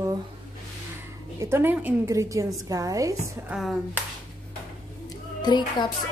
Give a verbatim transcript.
So, ito na yung ingredients, guys. Um, three cups